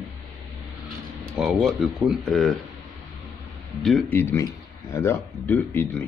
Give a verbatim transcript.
وهو يكون دو إدمي. هذا دو إدمي.